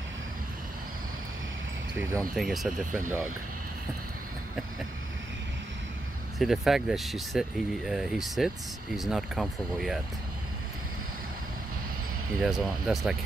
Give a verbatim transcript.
So you don't think it's a different dog. See, the fact that she sit, he, uh, he sits, he's not comfortable yet. He doesn't want, that's like